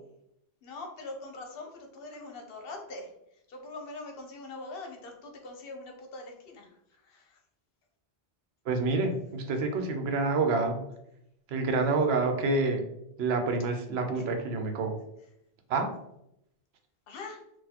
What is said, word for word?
No, pero con razón, pero tú eres un atorrante. Yo por lo menos me consigo una abogada mientras tú te consigues una puta de la esquina. Pues mire, usted se consigue un gran abogado. El gran abogado que la prima es la puta que yo me cojo. ¿Ah?